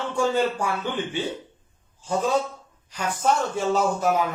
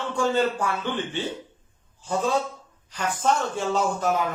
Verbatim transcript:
করেন এর পাণ্ডুলিপি হযরত হাফসা রাদিয়াল্লাহু তাআলা